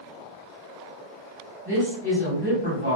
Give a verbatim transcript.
This is a liver